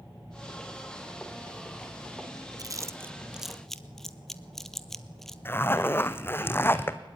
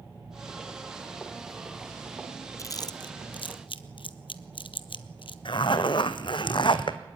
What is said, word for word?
(no speech)